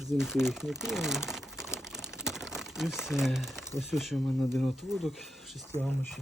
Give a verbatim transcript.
Взимку їх не п'ємо. І все. Ось ще в мене один отводок шестигамочний.